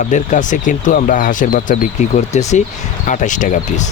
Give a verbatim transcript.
তাদের কাছে কিন্তু আমরা হাঁসের বাচ্চা বিক্রি করতেছি আঠাশ টাকা পিস।